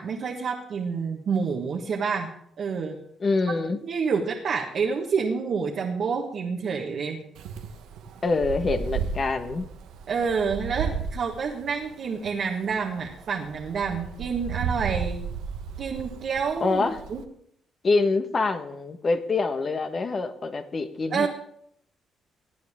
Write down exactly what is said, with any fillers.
ไม่ค่อยชอบกินหมูใช่ป่ะเอออืมอยู่ๆก็ตัดไอ้ลูกชิ้นหมูจัมโบ้กินเฉยเลย เออ เห็นเหมือนกัน เออ แล้วเขาก็นั่งกินไอ้น้ำดำอ่ะ ฝั่งน้ำดำกินอร่อย กินเกี๊ยวอ๋อ หมูกินฝั่งก๋วยเตี๋ยวเรือด้วยเหอะปกติกินเออ